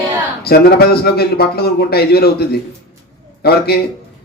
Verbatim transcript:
చందన ప్రదర్శనలోకి వెళ్ళి బట్టలు కొనుక్కుంటే ఐదు వేలు అవుతుంది. ఎవరికి?